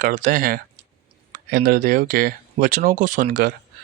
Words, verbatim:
करते हैं। इंद्रदेव के वचनों को सुनकर